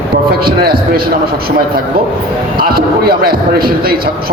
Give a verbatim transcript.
পারফেকশনের aspiration আমরা সবসময় থাকবো। আশা করি আমরা অ্যাসপিরেশনটাই